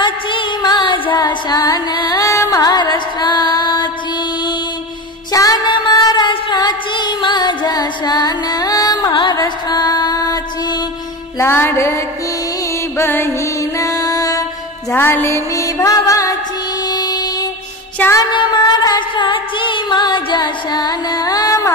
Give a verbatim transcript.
माझ्या शान महाराष्ट्राची, शान महाराष्ट्राची, माझ्या शान महाराष्ट्राची, लाडकी बहीण झाले मी भावाची, शान महाराष्ट्राची, माझ्या शान